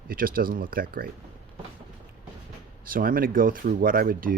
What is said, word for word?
it just doesn't look that great. So I'm going to go through what I would do